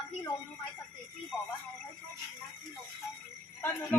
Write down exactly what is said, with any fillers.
ที่ลงรู้ไหมสติที่บอกว่าเราให้โชคดีนะที่ลงแค่นี้